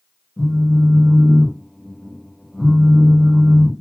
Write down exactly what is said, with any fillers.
(no speech)